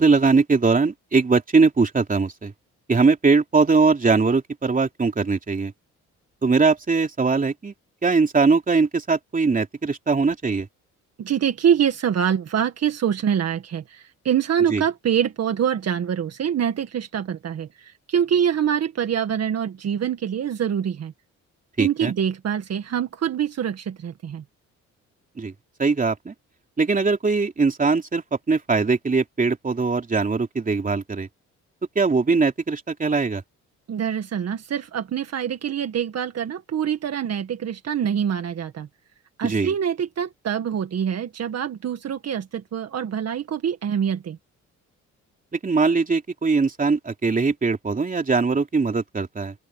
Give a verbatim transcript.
पौधे लगाने के दौरान एक बच्चे ने पूछा था मुझसे कि हमें पेड़ पौधों और जानवरों की परवाह क्यों करनी चाहिए। तो मेरा आपसे सवाल है कि क्या इंसानों का इनके साथ कोई नैतिक रिश्ता होना चाहिए? जी देखिए, ये सवाल वाकई सोचने लायक है। इंसानों जी। का पेड़ पौधों और जानवरों से नैतिक रिश्ता बनता है, क्योंकि ये हमारे पर्यावरण और जीवन के लिए जरूरी है। ठीक इनकी है। देखभाल से हम खुद भी सुरक्षित रहते हैं। जी, सही कहा आपने। लेकिन अगर कोई इंसान सिर्फ अपने फायदे के लिए पेड़ पौधों और जानवरों की देखभाल करे, तो क्या वो भी नैतिक रिश्ता कहलाएगा? दरअसल ना, सिर्फ अपने फायदे के लिए देखभाल करना पूरी तरह नैतिक रिश्ता नहीं माना जाता। जी। असली नैतिकता तब होती है जब आप दूसरों के अस्तित्व और भलाई को भी अहमियत दें। लेकिन मान लीजिए कि कोई इंसान अकेले ही पेड़ पौधों या जानवरों की मदद करता है,